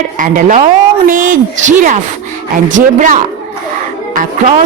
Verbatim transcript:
and a long-necked giraffe and zebra. Across